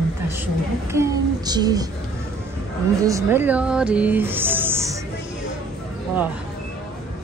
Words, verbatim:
Cachorro quente, um dos melhores. Ó,